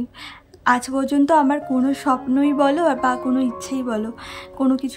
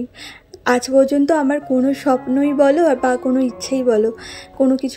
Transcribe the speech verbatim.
আজ পর্যন্ত আমার কোনো স্বপ্নই বলো আর বা কোনো ইচ্ছেই বলো কোনো কিছু